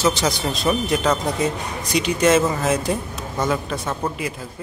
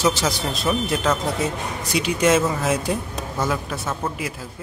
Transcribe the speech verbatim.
শক suspension, যেটা আপনাকে সিটিতে এবং হাইওয়েতে ভালো একটা সাপোর্ট দিয়ে থাকবে।